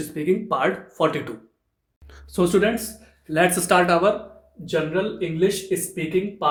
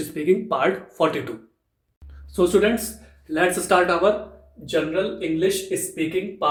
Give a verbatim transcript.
Speaking part forty-two. So students, let's start our general English speaking part.